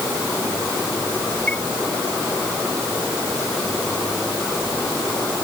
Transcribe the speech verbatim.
(no speech)